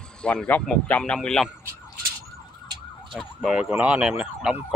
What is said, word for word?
Hoành gốc một trăm năm mươi lăm. Đây, bờ của nó anh em nè, đóng